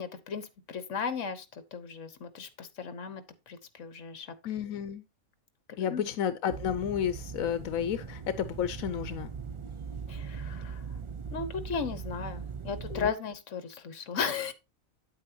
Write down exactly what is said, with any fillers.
Это, в принципе, признание, что ты уже смотришь по сторонам, это, в принципе, уже шаг Мгм. к И этому. обычно одному из, э, двоих это больше нужно. Ну, тут я не знаю. Я тут Нет? разные истории слышала.